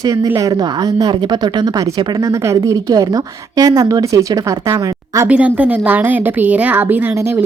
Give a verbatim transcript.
ചെന്നില്ലായിരുന്നു. അതൊന്നും അറിഞ്ഞപ്പോൾ തൊട്ടൊന്ന് പരിചയപ്പെടണമെന്ന് കരുതിയിരിക്കുമായിരുന്നു. ഞാൻ നന്ദുവിൻ്റെ ചേച്ചിയുടെ ഭർത്താവാണ്. അഭിനന്ദൻ എന്നാണ് എൻ്റെ പേര്. അഭിനാണെന്നെ